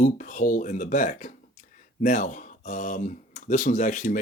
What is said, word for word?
loop hole in the back. Now, um, this one's actually made